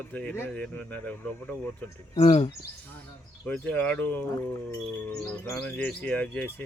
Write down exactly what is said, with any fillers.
ఎనిమిదిన్నర లోపల పోతుంటే పోతే ఆడు స్నానం చేసి అది చేసి